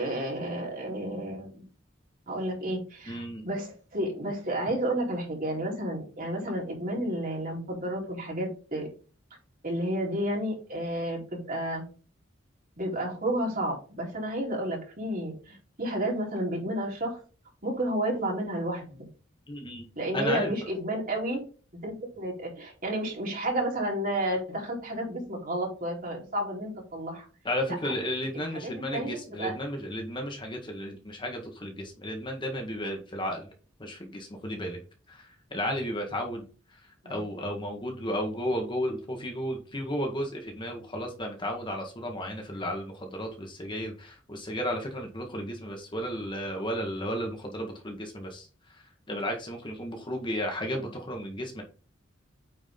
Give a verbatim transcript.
آآ هاقول لك إيه، إمم. بس بس عايزة أقول لك على حاجة، يعني مثلًا يعني مثلًا إدمان ال المخدرات والحاجات اللي هي دي يعني آآ بتبقى بيبقى خروجها صعب، بس أنا عايزة أقول لك في في حاجات مثلًا بيدمنها الشخص ممكن هو يطلع منها لوحده، إمم، إمم. لإن أنا هي عارف مش آه. إدمان أوي زي فكرة آآ يعني مش مش حاجة مثلًا دخّلت حاجة في جسمك غلط فصعب إن أنت تطلّعها، على فكرة ال لأ، الإدمان مش الحاجات إدمان التانية الجسم، بتبقى الإدمان مش الإدمان مش حاجات ال مش حاجة تدخل الجسم، الإدمان دايمًا بيبقى في العقل مش في الجسم خدي بالِك، العقل بيبقى اتعوّد أو أو موجود جو أو جوّه جوّه ف في جوّه في جوّه جزء في دماغه خلاص بقى متعوّد على صورة معيّنة في ال على المخدرات والسجاير، والسجاير على فكرة مش بتدخل الجسم بس ولا ال ولا ال ولا المخدرات بتدخل الجسم بس، ده بالعكس ممكن يكون بخروج هي حاجات بتخرج من الجسم